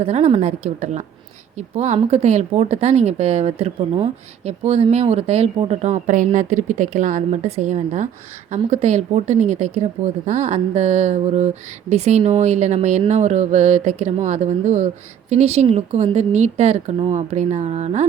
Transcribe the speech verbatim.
அதெல்லாம் நம்ம நறுக்கி விட்டுடலாம். இப்போது அமுக்கு தையல் போட்டு தான் நீங்கள் இப்போ திருப்பணும். எப்போதுமே ஒரு தையல் போட்டுட்டோம் அப்புறம் என்ன திருப்பி தைக்கலாம் அது மட்டும் செய்ய வேண்டாம். அமுக்கு தையல் போட்டு நீங்கள் தைக்கிற போது தான் அந்த ஒரு டிசைனோ இல்லை நம்ம என்ன ஒரு தைக்கிறோமோ அது வந்து ஃபினிஷிங் லுக்கு வந்து நீட்டாக இருக்கணும் அப்படின்னா